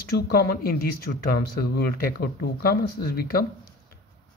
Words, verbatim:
two common in these two terms, so we will take out two commas, so it become